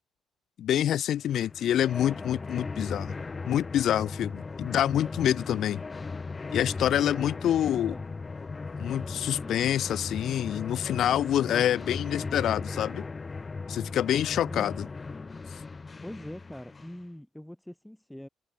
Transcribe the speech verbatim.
Bem recentemente. E ele é muito, muito, muito bizarro. Muito bizarro o filme. E dá muito medo também. E a história ela é muito, muito suspensa, assim. E no final é bem inesperado, sabe? Você fica bem chocado. Pois é, cara. E eu vou te ser sincero.